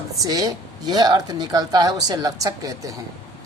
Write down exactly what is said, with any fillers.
से यह अर्थ निकलता है उसे लक्षक कहते हैं।